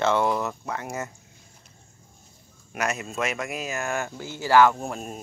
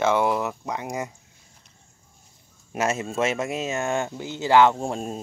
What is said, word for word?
Chào các bạn nha. Nay thì mình quay ba cái bí đao của mình